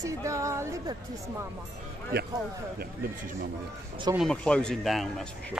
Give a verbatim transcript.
See the Liberty's mama, I yeah, call her. Yeah, Liberty's mama, yeah. Some of them are closing down, that's for sure.